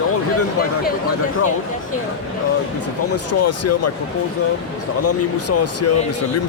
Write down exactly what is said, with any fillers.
All hidden by the, by the crowd. Uh, Mister Thomas Chua is here, my proposer. Mister Anami Musa is here. Mister Lim